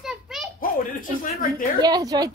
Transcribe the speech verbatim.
Oh, did it just land right there? Yeah, it's right there.